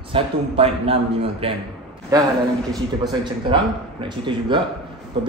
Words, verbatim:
satu empat enam lima gram. Dah dalam kita cerita pasal cengkerang, nak cerita juga